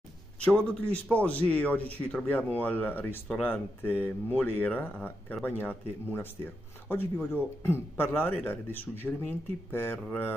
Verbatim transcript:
Ciao a tutti gli sposi, oggi ci troviamo al ristorante Molera a Carbagnate Monastero. Oggi vi voglio parlare e dare dei suggerimenti per